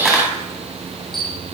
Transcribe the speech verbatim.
(no speech)